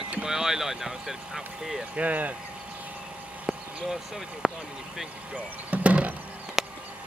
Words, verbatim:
In my eye line now instead of out here. Yeah, yeah. More so it's more time than you think you've got.